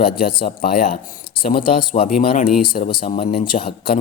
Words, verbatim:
राज्याचा पाया समता, स्वाभिमान आणि सर्वसामान्यांच्या हक्कांवर